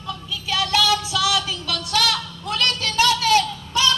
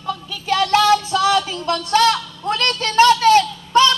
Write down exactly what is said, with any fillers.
pagkikialam sa ating bansa. Ulitin natin,